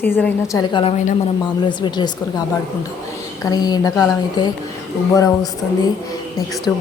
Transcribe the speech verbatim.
Season అయినా చలికాలం అయినా మనం మామూలుగా స్వెటర్ వేసుకొని కాపాడుకుంటాం, కానీ ఎండాకాలం అయితే ఉబ్బర వస్తుంది. నెక్స్ట్